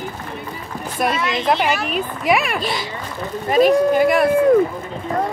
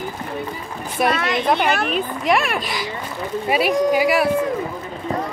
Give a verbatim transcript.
So here's our baggies. Yeah. Ready? Here it goes.